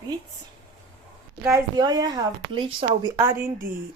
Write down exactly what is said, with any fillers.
it. Guys, the oil have bleached, so I'll be adding the